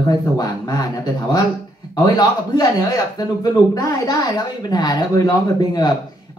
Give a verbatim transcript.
ไม่ค่อยสว่างมากนะแต่ถามว่าเอาไว้ร้องกับเพื่อนเนี่ยแบบสนุกสนุกได้ได้แล้วไม่มีปัญหานะไปร้องกับเพลงแบบ